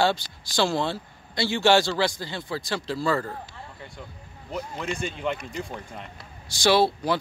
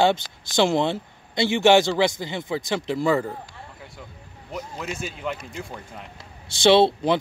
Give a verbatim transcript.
stabs someone, and you guys arrested him for attempted murder. Okay, so what, what is it you'd like me to do for you tonight? So, once